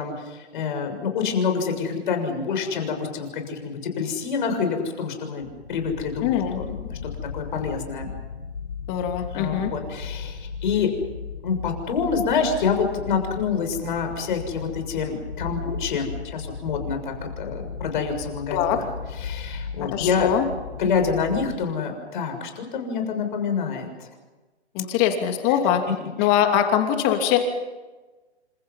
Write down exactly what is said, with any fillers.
э, ну, очень много всяких витаминов, больше, чем, допустим, в каких-нибудь апельсинах или вот в том, что мы привыкли думать, что М. что-то такое полезное. Здорово. А, Мгм. вот. И, м, потом, знаешь, я вот наткнулась на всякие вот эти камбучи. Щас вот модно так это продается в магазинах. Так, Вот я, хорошо. глядя на них, думаю: "Так, что-то мне это напоминает". Интересное слово. Ну, а а камбуча вообще